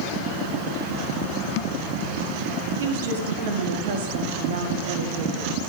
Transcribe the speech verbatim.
He was just becoming a husband, not a